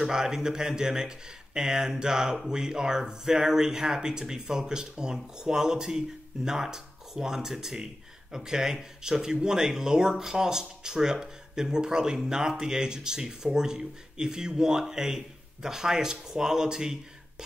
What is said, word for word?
surviving the pandemic, and uh, we are very happy to be focused on quality, not quantity. Okay, so if you want a lower cost trip, then we're probably not the agency for you. If you want a the highest quality